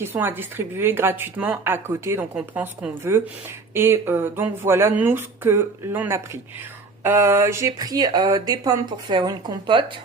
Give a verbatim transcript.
qui sont à distribuer gratuitement à côté. Donc on prend ce qu'on veut. Et euh, donc voilà nous ce que l'on a pris. Euh, j'ai pris euh, des pommes pour faire une compote.